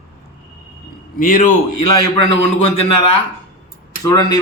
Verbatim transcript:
మీరు ఇలా ఎప్పుడైనా వండుకొని తిన్నారా? చూడండి.